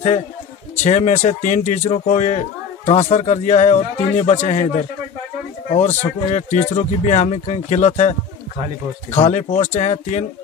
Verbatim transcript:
थे, छः में से तीन टीचरों को ये ट्रांसफ़र कर दिया है और तीन ही बचे हैं इधर। और टीचरों की भी हमें किल्लत है, खाली पोस्ट खाली पोस्ट हैं तीन।